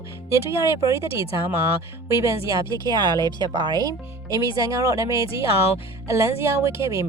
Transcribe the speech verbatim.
ညင်တွေ့ရတဲ့ပရိသတ်တွေကြားမှာဝေဖန်စရာဖြစ်ခဲ့ရတာလည်းဖြစ်ပါတယ်။အီမီဆန်ကတော့နာမည်ကြီးအောင်အလန်းစရာဝတ်ခဲ့ပေ